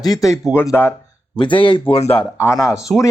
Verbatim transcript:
அஜித்தை புகழ்ந்தார், விஜயை புகழ்ந்தார். ஆனால் சூர்யா